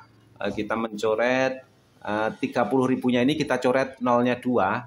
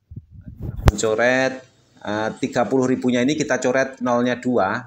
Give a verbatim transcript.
kita mencoret tiga puluh ribunya ini kita coret nolnya dua.